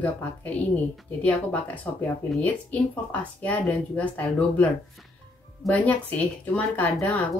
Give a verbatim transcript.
juga pakai ini. Jadi aku pakai Shopee Affiliates, Involve Asia dan juga Style Doubler. Banyak sih, cuman kadang aku